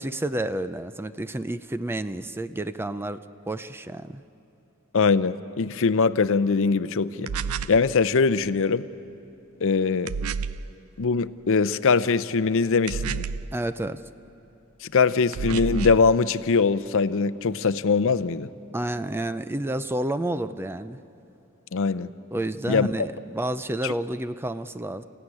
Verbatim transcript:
Matrix'e de öyle. Mesela Matrix'in ilk filmi en iyisi. Geri kalanlar boş iş yani. Aynen. İlk film hakikaten dediğin gibi çok iyi. Yani mesela şöyle düşünüyorum. Ee, bu e, Scarface filmini izlemişsin. Evet evet. Scarface filminin devamı çıkıyor olsaydı çok saçma olmaz mıydı? Aynen, yani illa zorlama olurdu yani. Aynen. O yüzden ya, hani bazı şeyler olduğu gibi kalması lazım.